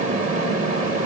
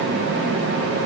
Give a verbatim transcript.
(no speech)